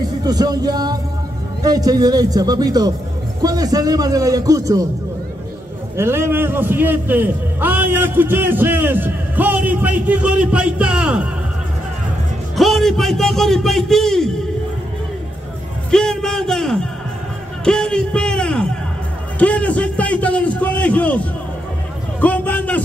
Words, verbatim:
Institución ya hecha y derecha. Papito, ¿cuál es el lema del Ayacucho? El lema es lo siguiente: ayacuchenses, joripaití, joripaitá, joripaitá, joripaití. ¿Quién manda? ¿Quién impera? ¿Quién es el taita de los colegios? Con bandas